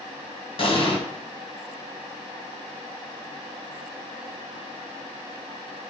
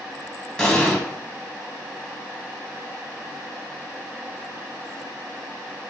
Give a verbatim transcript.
(no speech)